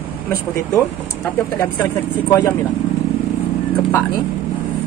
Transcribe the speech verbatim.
mashed potato. Tapi aku tak ada habis lagi siku ayam ni lah. Kepak ni